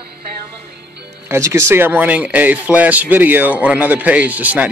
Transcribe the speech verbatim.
As you can see, I'm running a flash video on another page that's not